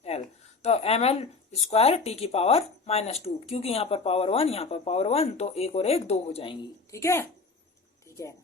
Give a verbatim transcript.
L. तो M L square T की power minus two, क्योंकि यहाँ पर पावर वन, यहाँ पर पावर वन, तो एक और एक दो हो जाएंगी। ठीक है, ठीक है।